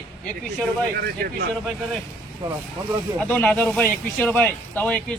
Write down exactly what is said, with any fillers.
एकवीसशे रुपये एकवीसशे रुपये करे दोन हजार रुपये एकवीसशे रुपये तवा एकवीस